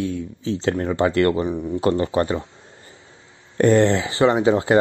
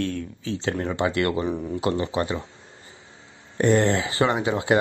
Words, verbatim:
y, y terminó el partido con, con dos cuatro. Eh, solamente nos queda